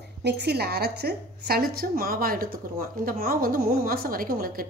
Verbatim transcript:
மிக்சியில் அரைச்சி சளிச்சு மாவாக எடுத்துக்கிடுவோம். இந்த மாவு வந்து மூணு மாதம் வரைக்கும் உங்களுக்கு